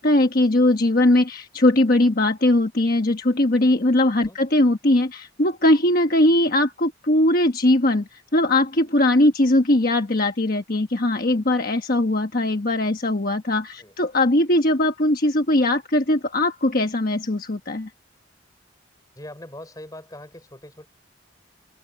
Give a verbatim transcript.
लगता है कि जो जीवन में छोटी-बड़ी बातें होती हैं, जो छोटी-बड़ी मतलब हुँ, हरकतें होती हैं, वो कहीं न कहीं आपको पूरे जीवन मतलब आपकी पुरानी चीज़ों की याद दिलाती रहती हैं कि हाँ, एक बार ऐसा हुआ था, एक बार ऐसा हुआ था। हुँ। तो अभी भी जब आप उन चीज़ों को याद करते हैं, तो आपको कैसा महसूस होता है? जी, आपने बहुत सही बात कहा कि छोटी-छोटी